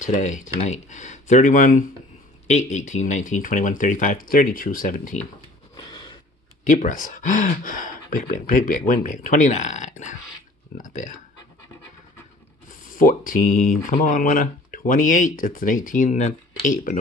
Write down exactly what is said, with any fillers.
today, tonight. thirty-one, eight, eighteen, nineteen, twenty-one, thirty-five, thirty-two, seventeen. Deep breaths. Big, big, big, big, win big. twenty-nine. Not there. fourteen. Come on, winner. twenty-eight. It's an eighteen and an eight, but no.